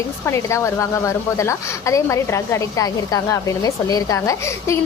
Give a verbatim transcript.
Drinks பண்ணிட்டு தான் வருவாங்க வரும்போதெல்லாம். அதே மாதிரி ட்ரக் அடிக்ட் ஆகியிருக்காங்க அப்படின்னுமே சொல்லியிருக்காங்க.